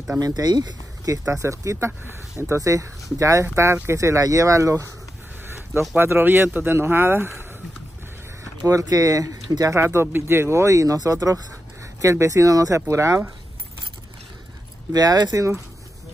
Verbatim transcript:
Exactamente ahí, que está cerquita. Entonces ya de estar que se la llevan los, los cuatro vientos de enojada, porque ya rato llegó y nosotros que el vecino no se apuraba. Vea, vecino.